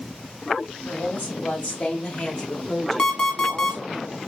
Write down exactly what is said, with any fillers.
For innocent blood stain the hands of the clergy.